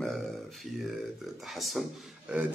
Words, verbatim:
في تحسن